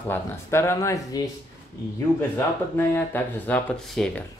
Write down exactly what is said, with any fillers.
Ладно, сторона здесь юго-западная, также запад-север.